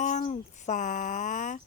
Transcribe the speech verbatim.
ข้างฝา